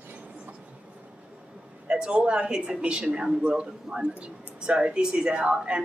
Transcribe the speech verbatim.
That's all our heads of mission around the world at the moment. So this is our...